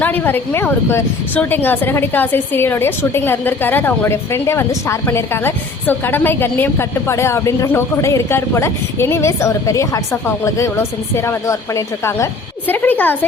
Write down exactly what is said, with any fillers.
முன்னாடி வரைக்குமே அவருக்கு ஷூட்டிங் சிறகடிக்க ஆசை சீரியலுடைய ஷூட்டிங்கில் இருந்திருக்காரு. அது அவங்களுடைய ஃப்ரெண்டே வந்து ஷேர் பண்ணியிருக்காங்க. ஸோ கடமை கண்ணியம் கட்டுப்பாடு அப்படின்ற நோக்கோட இருக்காரு போல. எனிவேஸ் ஒரு பெரிய ஹேட்ஸ் ஆஃப் அவங்களுக்கு இவ்வளோ சின்சியராக வந்து ஒர்க் பண்ணிட்டு இருக்காங்க. சிறகடிக்க ஆசை